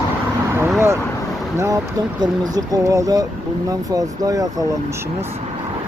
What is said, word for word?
Evet, ne yaptım? Kırmızı kovada bundan fazla yakalamışsınız.